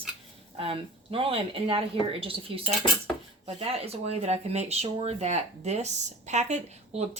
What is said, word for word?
Um, normally I'm in and out of here in just a few seconds, but that is a way that I can make sure that this packet will